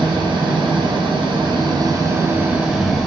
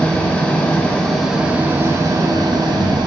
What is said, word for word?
(no speech)